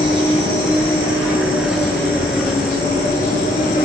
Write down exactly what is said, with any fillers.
(no speech)